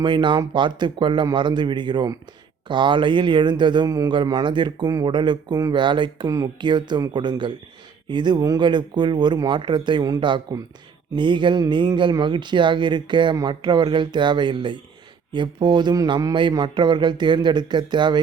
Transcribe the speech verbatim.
நம்மை நாம் பார்த்து கொள்ள மறந்து விடுகிறோம். காலையில் எழுந்ததும் உங்கள் மனதிற்கும் உடலுக்கும் வேலைக்கும் முக்கியத்துவம் கொடுங்கள். இது உங்களுக்குள் ஒரு மாற்றத்தை உண்டாக்கும். நீங்கள் நீங்கள் மகிழ்ச்சியாக இருக்க மற்றவர்கள் தேவையில்லை. எப்போதும் நம்மை மற்றவர்கள் தேர்ந்தெடுக்க தேவை